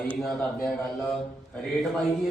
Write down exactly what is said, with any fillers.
ਬਾਈ ਨਾਲ ਕਰਦੇ ਆ ਗੱਲ। ਰੇਟ ਬਾਈ ਜੀ